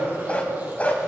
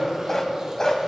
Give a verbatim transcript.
(no speech)